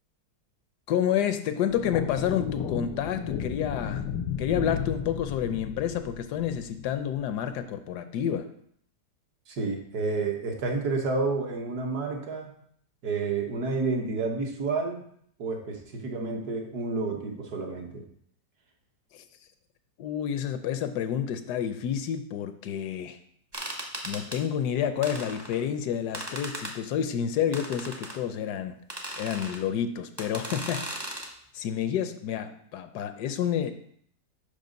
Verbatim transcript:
¿Cómo es? Te cuento que me pasaron tu contacto y quería, quería hablarte un poco sobre mi empresa porque estoy necesitando una marca corporativa. Sí, eh, ¿estás interesado en una marca, eh, una identidad visual o específicamente un logotipo solamente? Uy, esa, esa pregunta está difícil porque no tengo ni idea cuál es la diferencia de las tres. Si te soy sincero, yo pensé que todos eran, eran loguitos, pero si me guías, mira, pa- pa- es un, eh,